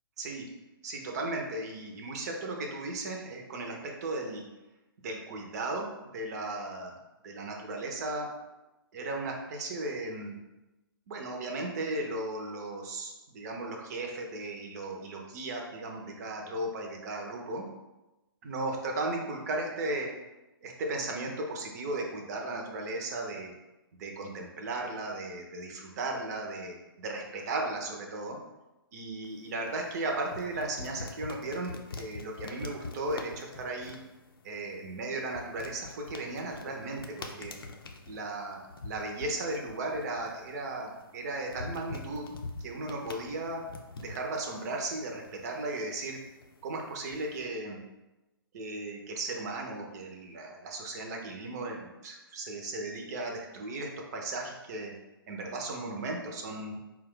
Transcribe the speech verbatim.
Sí, sí, totalmente. Y, y muy cierto lo que tú dices eh, con el aspecto del, del cuidado de la, de la naturaleza. Era una especie de, mm, bueno, obviamente lo- los, digamos, los jefes de, y, lo- y los guías, digamos, de cada tropa y de cada grupo, nos trataban de inculcar este, este pensamiento positivo de cuidar la naturaleza, de, de contemplarla, de, de disfrutarla, de, de respetarla sobre todo. Y, y la verdad es que aparte de las enseñanzas que ellos nos dieron, eh, lo que a mí me gustó del hecho de estar ahí eh, en medio de la naturaleza fue que venía naturalmente, porque la, la belleza del lugar era, era, era de tal magnitud que uno no podía dejar de asombrarse y de respetarla y de decir, ¿cómo es posible que, que, que el ser humano o que la, la sociedad en la que vivimos eh, se, se dedique a destruir estos paisajes que en verdad son monumentos, son,